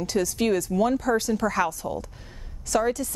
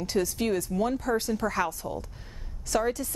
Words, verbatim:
to as few as one person per household. Sorry to say,